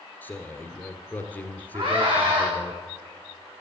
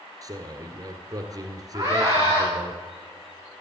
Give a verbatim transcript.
So, uh, approaching serious things about